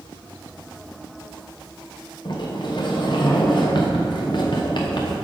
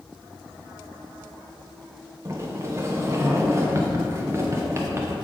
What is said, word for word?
(no speech)